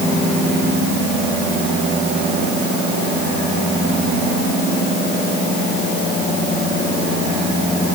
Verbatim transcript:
(no speech)